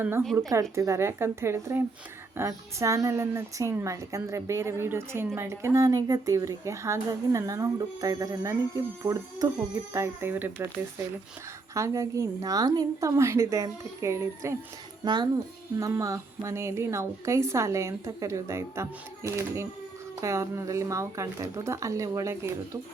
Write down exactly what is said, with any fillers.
ಅನ್ನು ಹುಡುಕಾಡ್ತಿದ್ದಾರೆ. ಯಾಕಂತ ಹೇಳಿದರೆ ಚಾನಲನ್ನು ಚೇಂಜ್ ಮಾಡಲಿಕ್ಕೆ, ಅಂದರೆ ಬೇರೆ ವೀಡಿಯೋ ಚೇಂಜ್ ಮಾಡಲಿಕ್ಕೆ ನಾನೇ ಗತಿ ಇವರಿಗೆ. ಹಾಗಾಗಿ ನನ್ನನ್ನು ಹುಡುಕ್ತಾ ಇದ್ದಾರೆ. ನನಗೆ ಬೊಡ್ದು ಹೋಗಿತ್ತಾ ಇತ್ತು ಇವರಿಬ್ಬರ ದೇಶದಲ್ಲಿ. ಹಾಗಾಗಿ ನಾನೆಂತ ಮಾಡಿದೆ ಅಂತ ಕೇಳಿದರೆ, ನಾನು ನಮ್ಮ ಮನೆಯಲ್ಲಿ ನಾವು ಕೈ ಸಾಲೆ ಅಂತ ಕರೆಯೋದಾಯ್ತಾ, ಇಲ್ಲಿ ಕಾರ್ನರಲ್ಲಿ ಮಾವು ಕಾಣ್ತಾ ಇರ್ಬೋದು, ಅಲ್ಲೇ ಒಳಗೆ ಇರೋದು